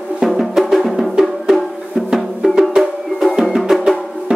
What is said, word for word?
(no speech)